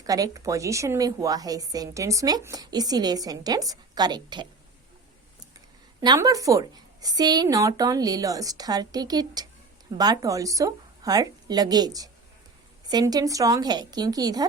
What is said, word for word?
Correct position में हुआ है इस सेंटेंस में, इसीलिए सेंटेंस करेक्ट है। Number four, she not only lost her ticket but also her luggage. Sentence wrong है क्योंकि इधर